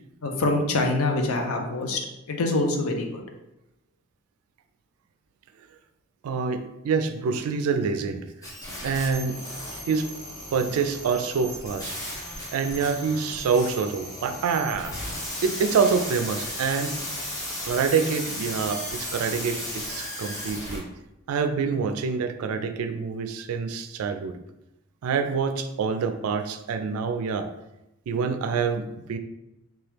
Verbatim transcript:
uh, from China which I have watched. It is also very good. Uh, yes, Bruce Lee is a legend, and his punches are so fast. And yeah, he shouts also. Ah, it, it's also famous. And Karate Kid, yeah, it's Karate Kid. It's completely. I have been watching that Karate Kid movie since childhood. I had watched all the parts, and now, yeah, even I have been